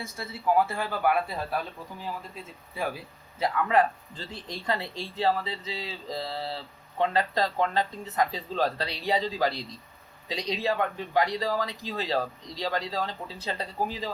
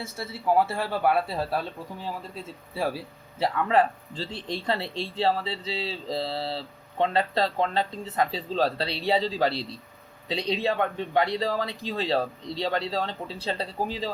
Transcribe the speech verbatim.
ডিস্টেন্সটা যদি কমাতে হয় বা বাড়াতে হয় তাহলে প্রথমেই আমাদেরকে দেখতে হবে যে আমরা যদি এইখানে এই যে আমাদের যে কন্ডাক্টার কন্ডাক্টিং যে সারফেসগুলো আছে তার এরিয়া যদি বাড়িয়ে দিই, তাহলে এরিয়া বাড়িয়ে দেওয়া মানে কি হয়ে যাওয়া, এরিয়া বাড়িয়ে দেওয়া মানে পোটেনশিয়ালটাকে কমিয়ে দেওয়া।